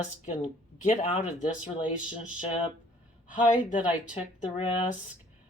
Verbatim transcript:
and get out of this relationship, hide that I took the risk,